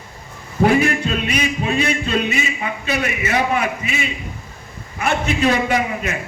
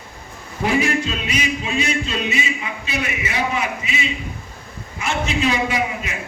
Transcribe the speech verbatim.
பொய்யை சொல்லி பொய்யை சொல்லி மக்களை ஏமாற்றி ஆட்சிக்கு வந்தாங்க.